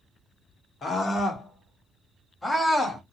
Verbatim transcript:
Ah! Ah!